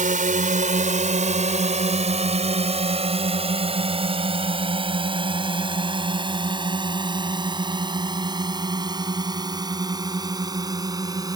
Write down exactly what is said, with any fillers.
(no speech)